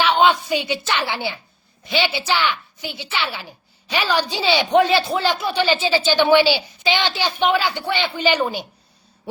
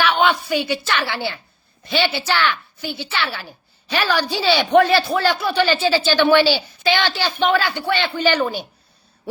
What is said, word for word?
我飞个价个呢，拍个价飞个价个呢，还老天呢，破了脱了搞脱了，接着接着么呢？但要点少的是快回来了呢。